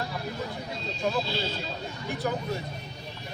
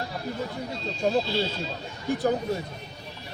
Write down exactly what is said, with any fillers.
আপনি বলছেন যে চমক রয়েছে, কি চমক রয়েছে?